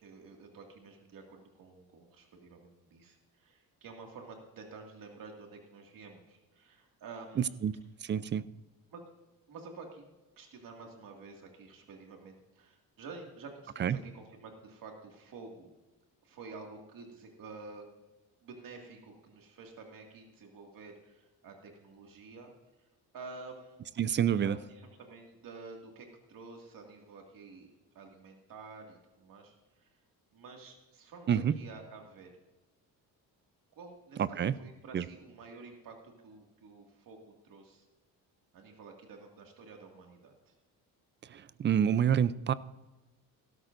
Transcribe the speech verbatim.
Eu estou aqui mesmo de acordo com, com respectivamente o que disse, que é uma forma de tentarmos lembrar de onde é que nós viemos. Ahm, Sim, sim, sim. mas, mas eu vou aqui questionar mais uma vez, aqui respectivamente. Já, já Ok. conseguimos aqui confirmar que de facto o fogo foi algo que dese- ah, benéfico que nos fez também aqui desenvolver a tecnologia. Ahm, Sim, sem já dúvida. dissemos também da- do que é que trouxe a nível aqui alimentar e tudo mais, mas se formos aqui Uhum. a, a ver, qual nesse Ok. caso foi para ti Mesmo. o maior impacto que o, que o fogo trouxe a nível aqui da, no- da história da humanidade? Hum, o maior impacto.